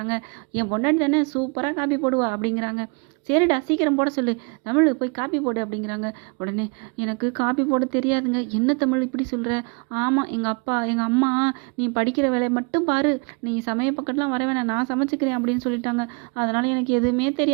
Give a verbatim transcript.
என் பொண்டாட்டி தானே சூப்பராக காப்பி போடுவா அப்படிங்கிறாங்க. சரிடா சீக்கிரம் போட சொல்லு, தமிழ் போய் காப்பி போடு அப்படிங்கிறாங்க. உடனே எனக்கு காப்பி போட தெரியாதுங்க. என்ன தமிழ் இப்படி சொல்கிற? ஆமாம், எங்கள் அப்பா எங்கள் அம்மா நீ படிக்கிற வேலையை மட்டும் பாரு, நீ சமைய பக்கத்துலாம் வர வேணாம், நான் சமைச்சிக்கிறேன் அப்படின்னு சொல்லிட்டாங்க. அதனால் எனக்கு எதுவுமே தெரியாது